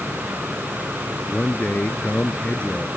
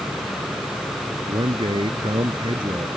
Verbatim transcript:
One day Tom Edwards